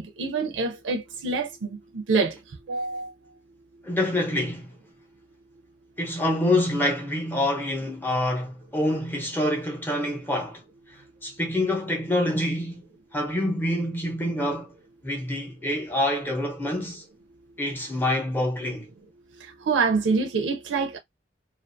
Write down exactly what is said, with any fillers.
even if it's less blood. Definitely. It's almost like we are in our own historical turning point. Speaking of technology, have you been keeping up with the A I developments? It's mind boggling. Oh, absolutely. It's like